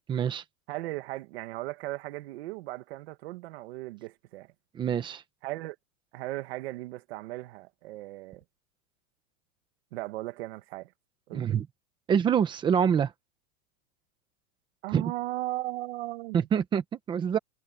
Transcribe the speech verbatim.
ماشي. هل الحاج يعني هقول لك هل الحاجه دي ايه، وبعد كده انت ترد انا اقول الجس بتاعي. ماشي. هل هل الحاجه دي بستعملها آه... لا بقول لك انا مش عارف. قول لي. الفلوس، العملة. اه بالظبط.